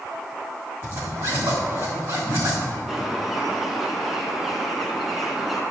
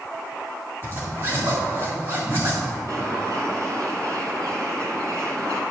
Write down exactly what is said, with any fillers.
(no speech)